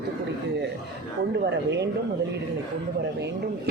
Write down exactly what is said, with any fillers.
தூத்துக்குடிக்கு கொண்டு வர வேண்டும், முதலீடுகளை கொண்டு வர வேண்டும்.